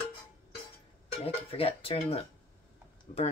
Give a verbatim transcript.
I could forget, turn the burn